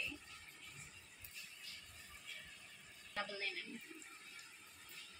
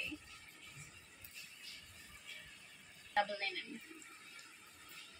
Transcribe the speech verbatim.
Double nine అండి.